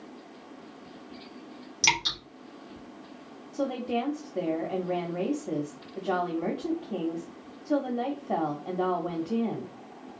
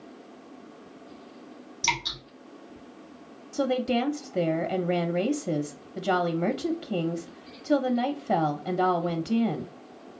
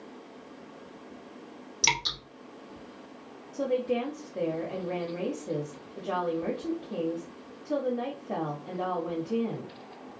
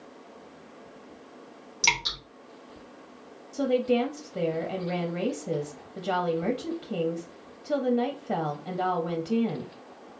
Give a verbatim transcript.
So they danced there and ran races, the jolly merchant kings, till the night fell and all went in.